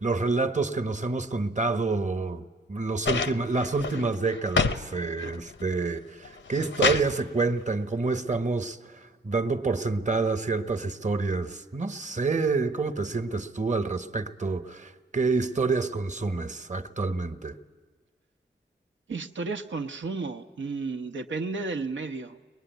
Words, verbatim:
los relatos que nos hemos contado los última, las últimas décadas, eh, este, qué historias se cuentan, cómo estamos dando por sentadas ciertas historias. No sé, ¿cómo te sientes tú al respecto? ¿Qué historias consumes actualmente? Historias consumo, mm, depende del medio.